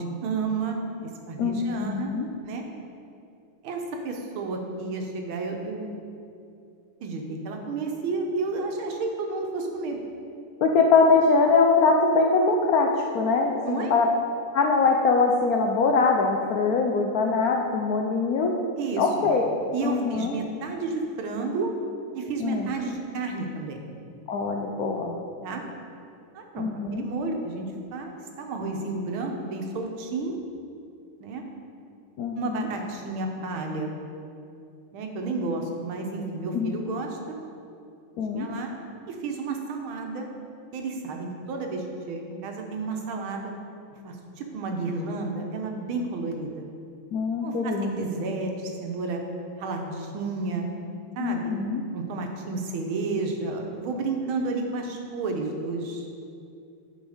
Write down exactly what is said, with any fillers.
ama esparguejando, Uhum. né. Essa pessoa que ia chegar, eu eu acreditei que ela comesse e eu eu ach achei que todo mundo fosse comer. Porque parmegiana é um prato bem democrático, né. Se Não você é? parar pra pensar, não é tão, assim, elaborado, é um frango empanado com molhinho, Isso. ok. E eu fiz Uhum. metade de frango e fiz Hum. metade de carne também. Olha, boa. Tá. Ah, pronto, aquele Uhum. molho que a gente faz, tá, um arrozinho branco bem soltinho, né, uma Uhum. batatinha palha, né, que eu nem gosto, mas enfim, meu filho gosta, tinha Sim. lá, e fiz uma salada. Eles sabem que toda vez que eu chego aqui em casa tem uma salada, eu faço tipo uma guirlanda, ela bem colorida. Hum, Com que alface delícia. grisete, cenoura raladinha, sabe, Uhum. um tomatinho cereja, vou brincando ali com as cores dos